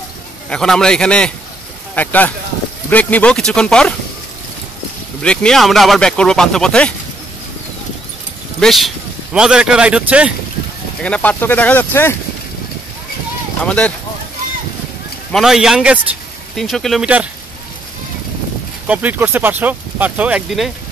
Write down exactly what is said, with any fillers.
এখন আমরা এখানে একটা ব্রেক নিব, কিছুক্ষণ পর ব্রেক নিয়ে আমরা আবার ব্যাক করবো পান্থপথে। বেশ মজার একটা রাইড হচ্ছে। এখানে পার্থকে দেখা যাচ্ছে, আমাদের মনে হয় ইয়াংগেস্ট তিনশো কিলোমিটার কমপ্লিট করছে পার্থ পার্থ একদিনে।